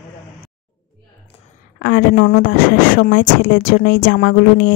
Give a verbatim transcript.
আর ননদ আসার সময় ছেলের জন্য এই জামাগুলো নিয়ে